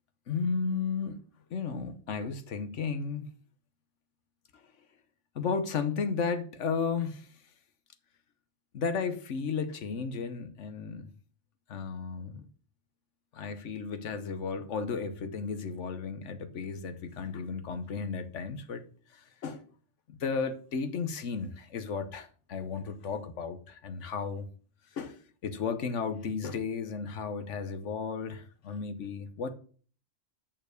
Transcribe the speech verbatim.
Mm, you know, I was thinking about something that um, that I feel a change in, and um, I feel which has evolved. Although everything is evolving at a pace that we can't even comprehend at times, but the dating scene is what I want to talk about, and how it's working out these days, and how it has evolved, or maybe what